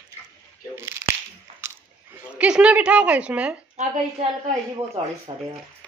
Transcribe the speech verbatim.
किसने बिठाओगा इसमें? आ गई चल का जी वो चालीस का देगा।